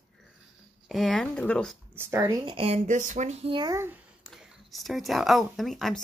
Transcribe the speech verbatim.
And a little starting. And this one here starts out, oh, let me, I'm